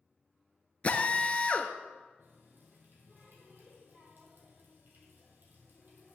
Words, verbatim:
(no speech)